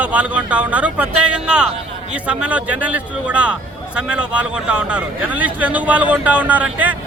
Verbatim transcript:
పాల్గొంటా ఉన్నారు. ప్రత్యేకంగా ఈ సమ్మెలో జర్నలిస్టులు కూడా సమ్మెలో పాల్గొంటా ఉన్నారు. జర్నలిస్టులు ఎందుకు పాల్గొంటా ఉన్నారంటే